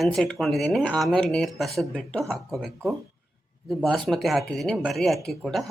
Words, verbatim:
ನೆನೆಸಿಟ್ಕೊಂಡಿದ್ದೀನಿ. ಆಮೇಲೆ ನೀರು ಬಸಿದ್ಬಿಟ್ಟು ಹಾಕ್ಕೋಬೇಕು. ಇದು ಬಾಸ್ಮತಿ ಹಾಕಿದ್ದೀನಿ, ಬರೀ ಅಕ್ಕಿ ಕೂಡ